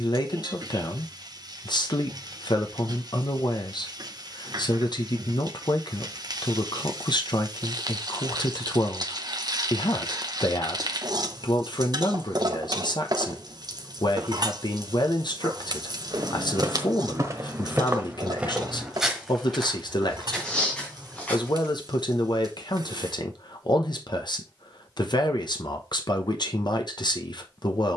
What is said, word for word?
He laid himself down, and sleep fell upon him unawares, so that he did not wake up till the clock was striking a quarter to twelve. He had, they add, dwelt for a number of years in Saxon, where he had been well instructed as to the former life and family connections of the deceased elect, as well as put in the way of counterfeiting on his person the various marks by which he might deceive the world.